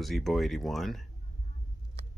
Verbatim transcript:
Zebo eighty-one.